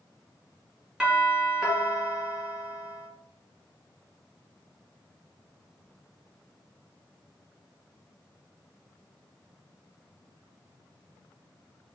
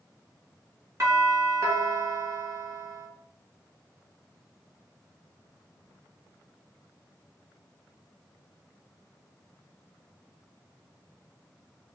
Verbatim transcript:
(no speech)